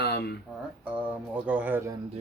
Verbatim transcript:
Um, All right. Um, we'll go ahead and do